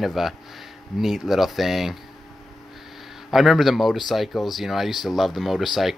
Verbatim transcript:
of a neat little thing. I remember the motorcycles, you know, I used to love the motorcycles.